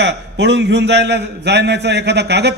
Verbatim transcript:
पळून घेऊन जायला जाण्याचा एखादा कागद